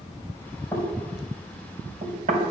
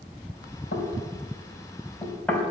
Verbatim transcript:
(no speech)